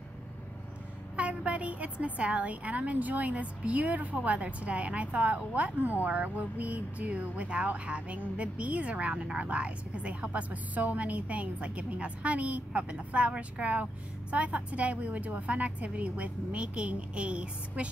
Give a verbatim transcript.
Hi everybody, it's Miss Sally, and I'm enjoying this beautiful weather today, and I thought, what more would we do without having the bees around in our lives, because they help us with so many things, like giving us honey, helping the flowers grow. So I thought today we would do a fun activity with making a squishy